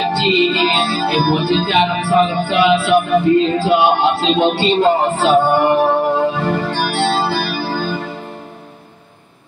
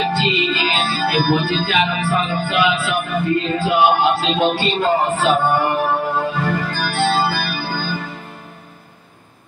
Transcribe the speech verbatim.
纪念，也不见家中创作手，别做自我给我手。